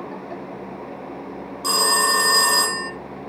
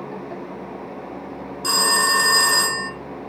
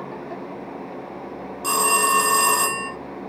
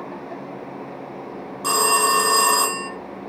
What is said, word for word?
(no speech)